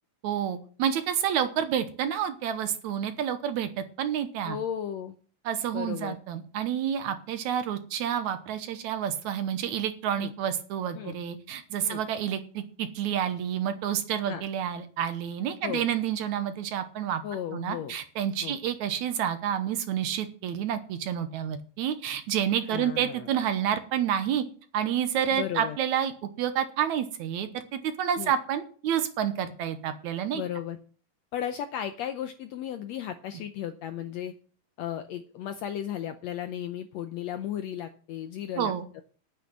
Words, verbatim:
हो. म्हणजे कसं लवकर भेटतं ना हो त्या वस्तू, नाहीतर लवकर भेटत पण नाही त्या. हो. असं होऊन बरोबर. जातं आणि आपल्या ज्या रोजच्या वापराच्या ज्या वस्तू आहे म्हणजे हं, इलेक्ट्रॉनिक वस्तू हं, वगैरे, जसं हं. बघा इलेक्ट्रिक किटली आली, मग टोस्टर हां. वगैरे आ आले, नाही का. हो. दैनंदिन जीवनामध्ये जे आपण हो, वापरतो ना, हो, त्यांची हो. एक अशी जागा आम्ही सुनिश्चित केली ना किचन ओट्यावरती, जेणेकरून ते तिथून हां. हलणार पण नाही आणि जर अ, बरोबर. आपल्याला उपयोगात आणायचं आहे, तर ते तिथूनच हं. आपण यूज पण करता येतं आपल्याला, नाही का. बरोबर. पण अशा काय-काय गोष्टी तुम्ही अगदी हाताशी ठेवता? म्हणजे अ, एक मसाले झाले, आपल्याला नेहमी फोडणीला मोहरी लागते, जिरं हो. लागतं.